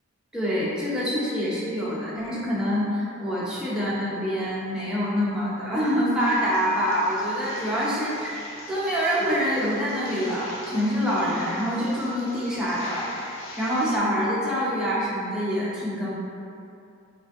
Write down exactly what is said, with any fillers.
对，这个确实也是有的，但是可能我去的那边没有那么的发达吧。我觉得主要是都没有任何人留在那里了，全是老人，然后就种种地啥的，然后小孩儿的教育啊什么的也停更